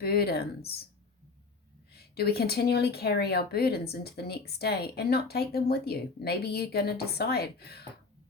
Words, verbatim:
burdens? Do we continually carry our burdens into the next day and not take them with you? Maybe you're going to decide,